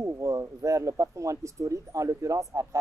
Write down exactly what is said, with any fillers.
découvre vers le patrimoine historique, en l'occurrence à